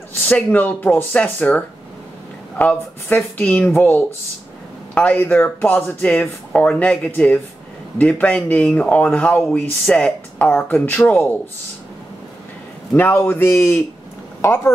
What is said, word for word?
signal processor of fifteen volts, either positive or negative, depending on how we set our controls. Now the operator